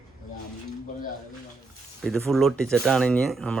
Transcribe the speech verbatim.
ഇത് ഫുൾ ഒട്ടിച്ചിട്ടാണ് ഇനി നമ്മൾ